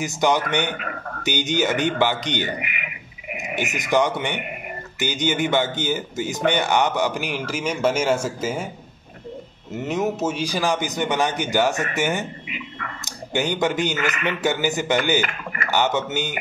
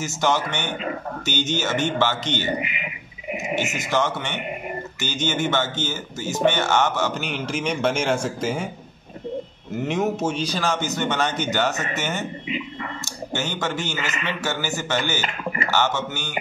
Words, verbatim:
इस स्टॉक में तेजी अभी बाकी है, इस स्टॉक में तेजी अभी बाकी है, तो इसमें आप अपनी एंट्री में बने रह सकते हैं। न्यू पोजीशन आप इसमें बना के जा सकते हैं। कहीं पर भी इन्वेस्टमेंट करने से पहले आप अपनी